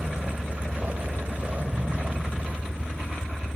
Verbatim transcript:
(no speech)